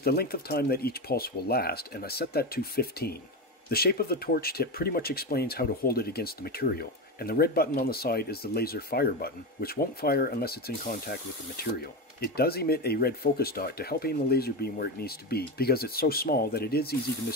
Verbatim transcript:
the length of time that each pulse will last, and I set that to fifteen. The shape of the torch tip pretty much explains how to hold it against the material, and the red button on the side is the laser fire button, which won't fire unless it's in contact with the material. It does emit a red focus dot to help aim the laser beam where it needs to be, because it's so small that it is easy to miss